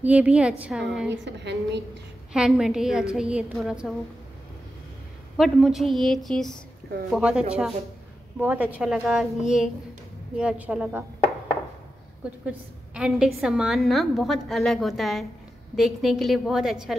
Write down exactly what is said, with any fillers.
ये भी अच्छा है, ये सब हैंडमेड हैंडमेड है। अच्छा ये थोड़ा सा वो, बट मुझे ये चीज़ बहुत अच्छा बहुत अच्छा लगा। ये ये अच्छा लगा। कुछ कुछ एंटीक सामान ना बहुत अलग होता है, देखने के लिए बहुत अच्छा